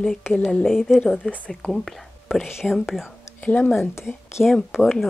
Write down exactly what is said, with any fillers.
de que la ley de Herodes se cumpla. Por ejemplo, el amante, quien por lo